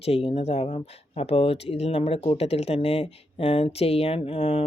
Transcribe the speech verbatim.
ചെയ്യുന്നതാവാം. അപ്പോൾ ഇതിൽ നമ്മുടെ കൂട്ടത്തിൽ തന്നെ ചെയ്യാൻ